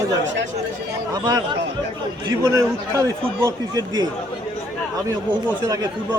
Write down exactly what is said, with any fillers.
আমার জীবনের উত্থান ফুটবল ক্রিকেট দিয়ে। আমি বহু বছর আগে ফুটবল